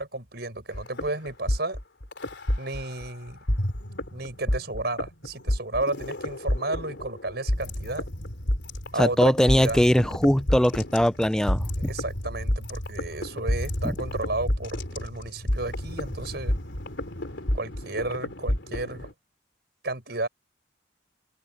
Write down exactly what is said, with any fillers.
cumpliendo, que no te puedes ni pasar, ni, ni que te sobrara. Si te sobrara, tenías que informarlo y colocarle esa cantidad. O sea, todo tenía que ir justo lo que estaba planeado. Exactamente, porque eso es, está controlado por, por el municipio de aquí, entonces cualquier, cualquier cantidad